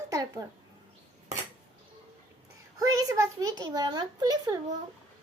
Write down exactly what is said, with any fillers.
তারপর হয়ে গেছে পাঁচ মিনিট। এবার আমরা খুলে ফেলবো।